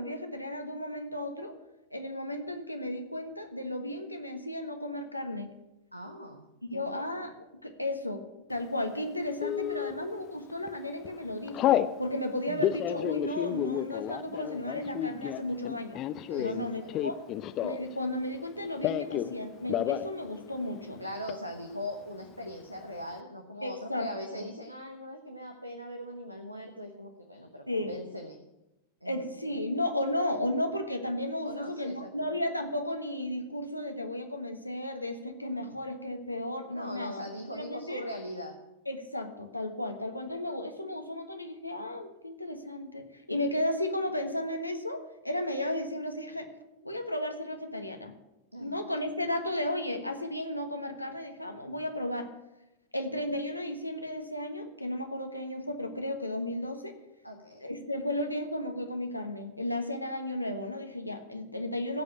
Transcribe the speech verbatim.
Podría retener de un momento a otro en el momento en que me di cuenta de lo bien que me hacía no comer carne. Ah. Y yo, ah, eso, tal cual, qué interesante, pero además me gustó la manera en que me lo dijo. Hi. Porque me podía this answering machine will work a lot better once we get an answering tape installed. Thank you. Bye bye. Claro, o sea, dijo una experiencia real, no como otros que a veces dicen, ay, no, es que me da pena ver un animal muerto, y es como que, bueno, pero sí. Convénceme. Eh, sí, no, o no, o no, porque también me gustó no, eso, sí, que no, no había tampoco ni discurso de te voy a convencer, de esto es que es mejor, es que es peor, no, no, nada. No, o sea, dijo, dijo su realidad. Exacto, tal cual, tal cual. Entonces me, eso me gustó un montón y dije, ah, qué interesante. Y me quedé así como pensando en eso, era mediados de diciembre, así dije, voy a probar ser vegetariana. ¿No? Con este dato de, oye, hace bien no comer carne, dije, ah, voy a probar. El treinta y uno de diciembre de ese año, que no me acuerdo qué año fue, pero creo que dos mil doce, okay. Este fue el último que, que comí carne, en la cena de Año Nuevo, ¿no? Dije ya, el treinta y uno